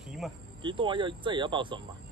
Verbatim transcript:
皮嘛，幾多啊？要這也要報審嘛？